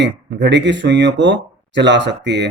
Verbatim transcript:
घड़ी की सुइयों को चला सकती है।